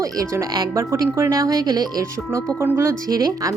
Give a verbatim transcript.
এর জন্য একবার কোটিং করে নেওয়া হয়ে গেলে এর শুকনো উপকরণগুলো ঝেড়ে আমি